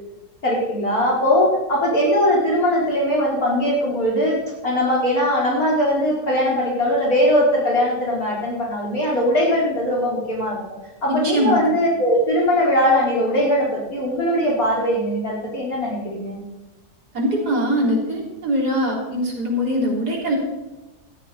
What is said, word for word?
கரெக்ட்டுங்களா? அப்போ அப்ப எந்த ஒரு திருமணத்திலயுமே வந்து பங்கேற்கும் பொழுது, நம்ம ஏன்னா நம்ம அங்க வந்து கல்யாணம் பண்ணிக்கிட்டாலும், இல்ல வேற ஒருத்தர் கல்யாணத்த நம்ம அட்டெண்ட் பண்ணாலுமே, அந்த உடைகள்ன்றது ரொம்ப முக்கியமா இருக்கும். அப்ப நீங்க நிச்சயமா. வந்து திருமண விழால அணியிற உடைகள பத்தி உங்களுடைய பார்வை என்ன? நீங்க அத பத்தி என்ன நெனைக்கிறீங்க? கண்டிப்பா அந்த திருமண விழா அப்படின்னு சொல்லும்போதே, அந்த உடைகள்